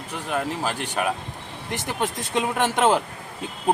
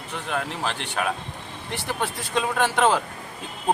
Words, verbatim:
आणि माझी शाळा तीस ते पस्तीस किलोमीटर अंतरावर ही